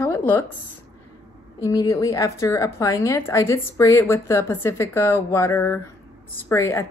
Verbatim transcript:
how it looks immediately after applying it. I did spray it with the Pacifica water spray at